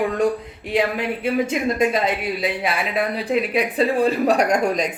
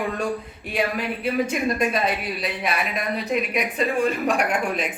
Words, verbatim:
ഉള്ളൂ. ഈ അമ്മ എനിക്കും വെച്ചിരുന്നിട്ട് കാര്യമില്ല. ഞാനിടാന്ന് വെച്ചാൽ എനിക്ക് എക്സൽ പോലും പാകാവൂല.